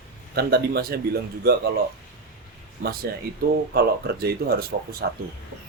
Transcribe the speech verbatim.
kan tadi masnya bilang juga kalau masnya itu kalau kerja itu harus fokus satu.